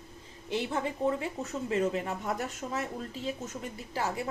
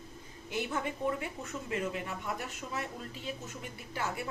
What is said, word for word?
এইভাবে করবে, কুসুম বেরোবে না। ভাজার সময় উল্টিয়ে কুসুমের দিকটা আগে